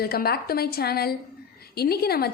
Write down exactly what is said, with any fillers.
Welcome back to my channel. இன்னைக்கு நம்ம